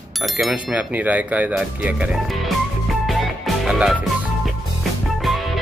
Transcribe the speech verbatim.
और कमेंट्स में अपनी राय का इज़हार किया करें। अल्लाह हाफिज़।